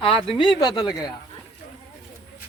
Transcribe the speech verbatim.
आदमी बदल गया।